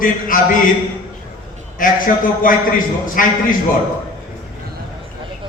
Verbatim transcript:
আবির একশত পঁয়ত্রিশ সাঁইত্রিশ ভোট।